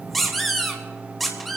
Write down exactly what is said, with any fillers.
(no speech)